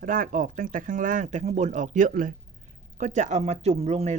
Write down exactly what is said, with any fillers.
รากออกตั้งแต่ข้างล่างแต่ข้างบนออกเยอะเลยก็จะเอามาจุ่มลงใน